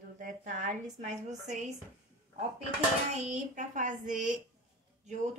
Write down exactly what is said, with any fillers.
detalhes, mas vocês optem aí pra fazer de outro